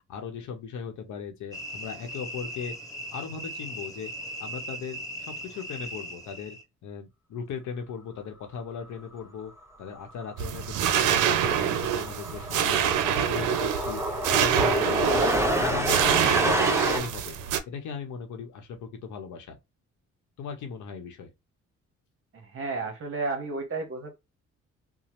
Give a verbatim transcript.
আরো যেসব বিষয় হতে পারে যে আমরা একে অপরকে আরো ভাবে চিনবো যে আমরা তাদের সবকিছুর প্রেমে পড়বো। তাদের অ্যা রূপের প্রেমে পড়বো, তাদের কথা বলার প্রেমে পড়বো, তাদের আচার-আচরণের প্রেমে এটাকে আমি মনে করি আসলে প্রকৃত ভালোবাসা। তোমার কি মনে হয় এই বিষয়ে? হ্যাঁ, আসলে আমি ওইটাই বোঝা